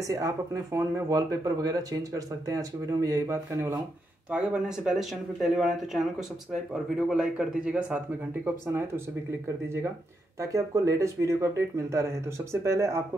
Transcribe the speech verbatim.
से आप अपने फ़ोन में वॉलपेपर वगैरह चेंज कर सकते हैं। आज की वीडियो में यही बात करने वाला हूँ। तो आगे बढ़ने से पहले चैनल पर पहली बार आए तो चैनल को सब्सक्राइब और वीडियो को लाइक कर दीजिएगा। साथ में घंटी का ऑप्शन आए तो उसे भी क्लिक कर दीजिएगा ताकि आपको लेटेस्ट वीडियो का अपडेट मिलता रहे। तो सबसे पहले आपको